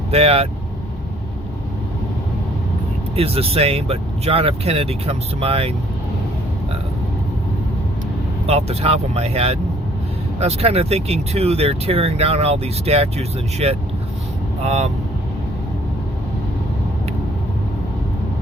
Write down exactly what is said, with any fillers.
that is the same, but John F. Kennedy comes to mind uh, off the top of my head. I was kind of thinking, too, they're tearing down all these statues and shit. Um,